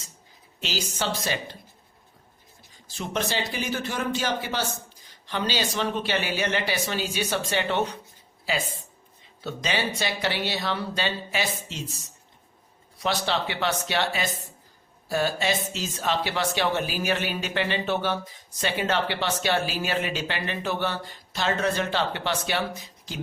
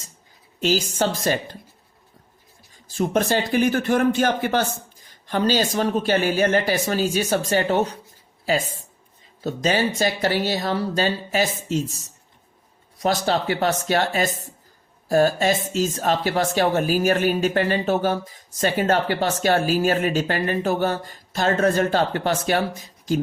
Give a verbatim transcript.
ए subset. Superset के लिए तो थ्योरम थी आपके पास, हमने एस वन को क्या ले लिया, late S one is a subset of S. तो देन चेक करेंगे हम, देन एस इज, फर्स्ट आपके पास क्या एस एस इज आपके पास क्या होगा, लीनियरली इंडिपेंडेंट होगा। सेकंड आपके पास क्या, लीनियरली डिपेंडेंट होगा। थर्ड रिजल्ट आपके पास क्या कि